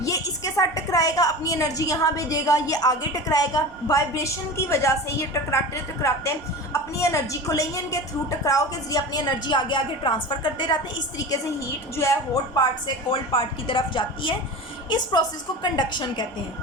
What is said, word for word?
ये इसके साथ टकराएगा, अपनी एनर्जी यहाँ भेजेगा, ये आगे टकराएगा। वाइब्रेशन की वजह से ये टकराते टकराते अपनी एनर्जी कोलिजन के थ्रू, टकराव के जरिए अपनी एनर्जी आगे आगे ट्रांसफ़र करते रहते हैं। इस तरीके से हीट जो है हॉट पार्ट से कोल्ड पार्ट की तरफ जाती है। इस प्रोसेस को कंडक्शन कहते हैं।